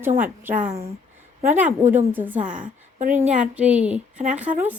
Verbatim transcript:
จังหวัดตรังระดับอุดมศึกษาปริญญาตรีคณะครุ